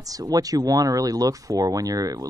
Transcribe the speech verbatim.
That's what you want to really look for when you're